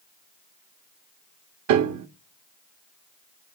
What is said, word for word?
(no speech)